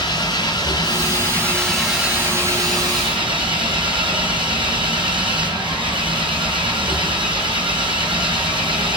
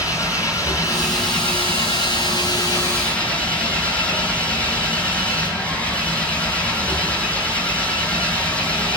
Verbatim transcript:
(no speech)